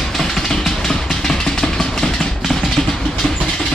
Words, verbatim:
(no speech)